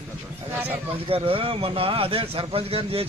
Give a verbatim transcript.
సర్పంచ్ గారు మొన్న అదే సర్పంచ్ గారిని